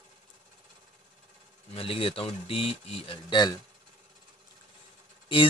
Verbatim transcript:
मैं लिख देता हूँ D E L, del, is